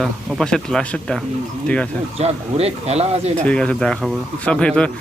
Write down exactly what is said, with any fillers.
ওপাশে লাস্টেরটা ঠিক আছে, যা ঘুরে খেলা আছে ঠিক আছে দেখাবো সব ভেতর